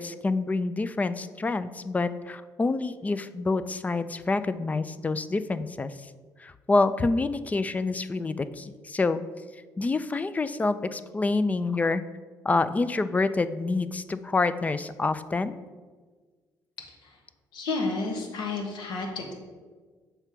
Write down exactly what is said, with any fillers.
can bring different strengths, but only if both sides recognize those differences. Well, communication is really the key. So, do you find yourself explaining your uh, introverted needs to partners often? Yes, I've had to.